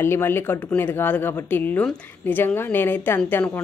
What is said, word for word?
మళ్ళీ మళ్ళీ కట్టుకునేది కాదు కాబట్టి ఇల్లు నిజంగా నేనైతే అంతే అనుకుంటున్నాను.